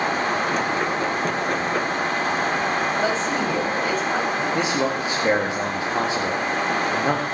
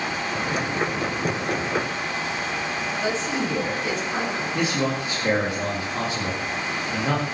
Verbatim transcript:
Let's see here. It's this won't spare as long as possible. Enough